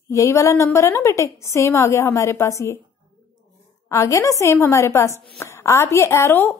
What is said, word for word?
यही वाला नंबर है ना बेटे, सेम आ गया हमारे पास, ये आ गया ना सेम हमारे पास। आप ये एरो